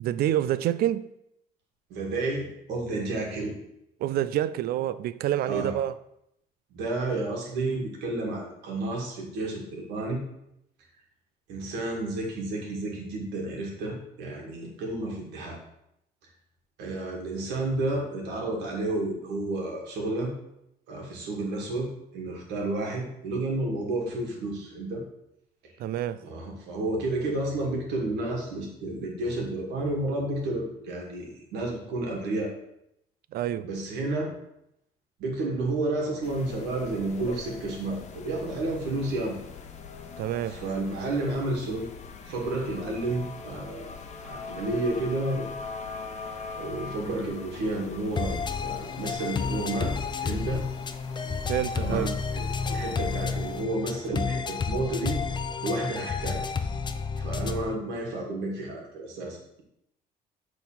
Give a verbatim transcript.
The day of the jackal. The day of the jackal. of the jackal اللي هو بيتكلم عن ايه ده آه بقى؟ ده يا أصلي بيتكلم عن قناص في الجيش البريطاني. إنسان ذكي ذكي ذكي جدا، عرفته يعني قمة في الذكاء. آه الإنسان ده اتعرض عليه اللي هو شغلة آه في السوق الأسود، إنه يختار واحد ولقى إنه الموضوع فيه فلوس، فهمت؟ تمام. آه فهو كده كده أصلا بيقتل الناس للش- للجيش البريطاني، ومرات بيقتل يعني ناس بتكون أبرياء. ايوه. بس هنا بيقتل اللي هو ناس أصلا شغال زي ما بيقولوا في سكة شمال، وبياخد عليهم فلوس ياما. تمام. فالمعلم عمل شنو؟ فبرك يتعلم آه، عملية كده، وفبرك إنه فيها إن هو آه، مثل إن هو مات، فهمت؟ فهمت. تمام. ايوه. الحتة بتاعت إن هو مثل حتة موته دي لوحدها حكاية، فأنا ما ما ينفع أقول لك فيها أكتر أساسا.